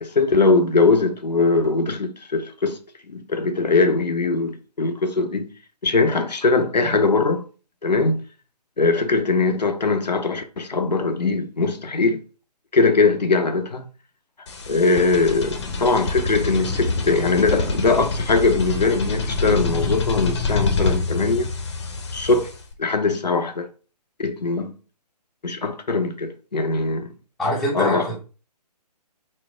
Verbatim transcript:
الست لو اتجوزت و- ودخلت في في قصه تربيه العيال وي وي والقصص دي، مش هينفع تشتغل اي حاجه بره. تمام. آه، فكره ان هي تقعد ثمان ساعات و10 ساعات بره دي مستحيل، كده كده هتيجي على بيتها. آه، طبعا فكره ان الست يعني ده ده اقصى حاجه بالنسبه لي ان هي تشتغل موظفه من الساعه مثلا ثمانية الصبح لحد الساعه واحدة اتنين، مش اكتر من كده يعني. عارف انت اه.